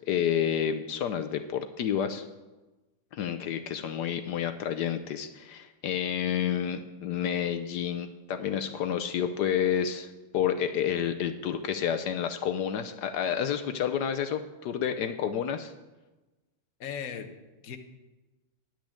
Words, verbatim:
eh, zonas deportivas mm, que, que son muy, muy atrayentes. Eh, Medellín también es conocido pues por e- el, el tour que se hace en las comunas. ¿Ha- ha- ¿Has escuchado alguna vez eso? ¿Tour de, en comunas? Eh,